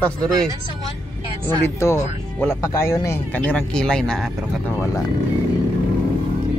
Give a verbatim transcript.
tas diri. Yung dito, wala pa kayo ni. Kanirang kilay na pero kata wala.